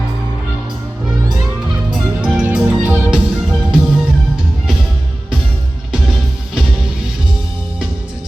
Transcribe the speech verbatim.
(no speech)